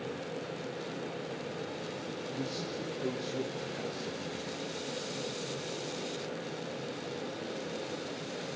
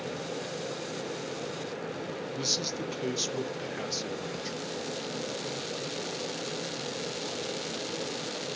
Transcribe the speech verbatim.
This is the case with acid.